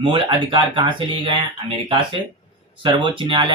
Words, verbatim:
मूल अधिकार कहाँ से लिए गए हैं? अमेरिका से। सर्वोच्च न्यायालय